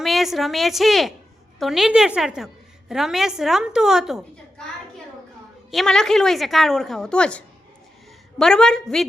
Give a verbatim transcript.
રમેશ રમે છે તો નિર્દેશાર્થક, રમેશ રમતો હતો એમાં લખેલું હોય છે કાર્ડ ઓળખાવો તો જ બરાબર.